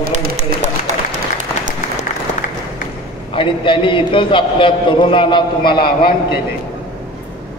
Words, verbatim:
आणि त्यांनी इथंच आपल्या तरुणांना तुम्हाला आवाहन केले